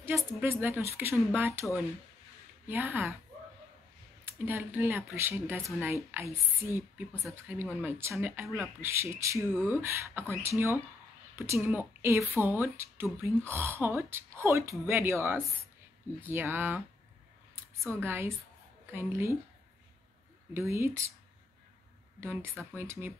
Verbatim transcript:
just press that notification button. Yeah, and I really appreciate that when I I see people subscribing on my channel. I really appreciate you. I continue putting more effort to bring hot hot videos. Yeah, so guys, kindly do it. Don't disappoint me,